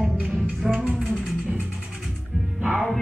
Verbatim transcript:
I'll